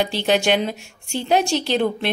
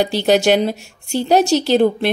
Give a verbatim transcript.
पति का जन्म सीता जी के रूप में